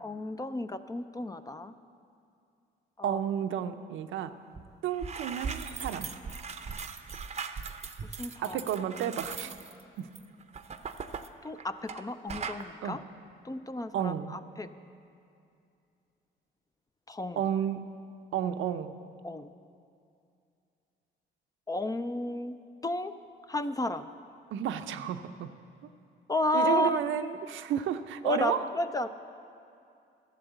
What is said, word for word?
엉덩이가 뚱뚱하다. 어, 엉덩이가 뚱뚱한 사람. 앞에 것만 빼봐. 뚱, 앞에 것만 엉덩이가 어. 뚱뚱한 사람 엉. 앞에 덩. 엉, 엉, 엉, 엉. 엉뚱한 사람. 맞아. 와. 이 정도면은 어려워? 맞아.